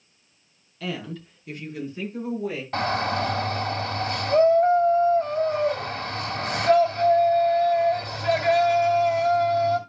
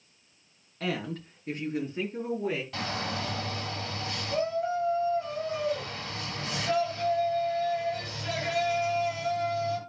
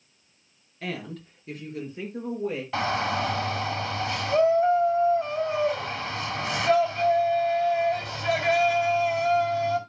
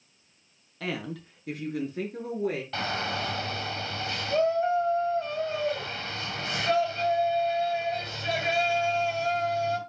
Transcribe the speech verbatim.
And if you can think of a way...